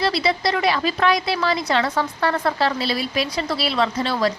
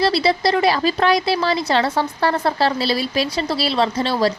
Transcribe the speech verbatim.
വിദഗ്ധരുടെ അഭിപ്രായത്തെ മാനിച്ചാണ് സംസ്ഥാന സർക്കാർ നിലവിൽ പെൻഷൻ തുകയിൽ വർധനവ് വരുത്തുന്നത്.